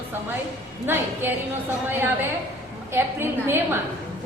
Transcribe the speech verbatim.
સમય નહીં. કેરીનો સમય આવે એપ્રિલ મે માં.